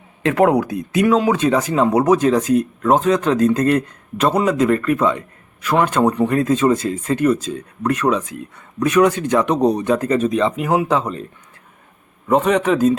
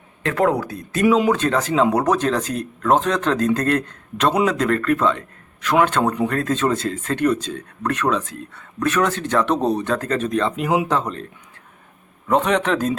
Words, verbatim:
এর পরবর্তী তিন নম্বর যে রাশির নাম বলবো, যে রাশি রথযাত্রার দিন থেকে জগন্নাথ দেবের কৃপায় সোনার চামচ মুখে নিতে চলেছে, সেটি হচ্ছে বৃষ রাশি। বৃষ রাশির জাতক ও জাতিকা যদি আপনি হন, তাহলে রথযাত্রার দিন